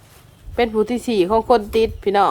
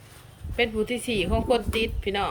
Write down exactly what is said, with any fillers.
เป็นผู้ที่สี่ของคนติดพี่น้อง